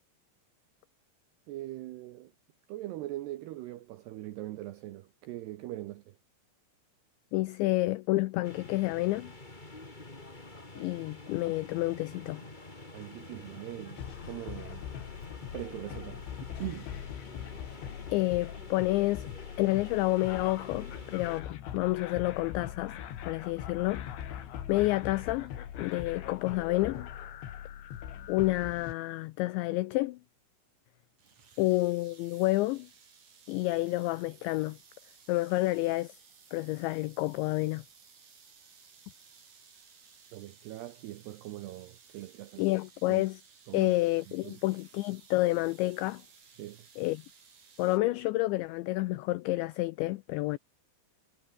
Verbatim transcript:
Eh, Todavía no merendé, creo que voy a pasar directamente a la cena. ¿Qué, qué merendaste? Hice unos panqueques de avena y me tomé un tecito. Panqueques de avena. ¿Cómo? ¿Cuál es tu receta? Eh, pones, en realidad yo lo hago media ojo, pero vamos a hacerlo con tazas, por así decirlo. Media taza de copos de avena, una taza de leche, un huevo y ahí los vas mezclando. Lo mejor en realidad es procesar el copo de avena. Lo mezclas y después cómo lo, que lo tiras al Y después tomate. eh, un poquitito de manteca. Sí. eh, por lo menos yo creo que la manteca es mejor que el aceite, pero bueno.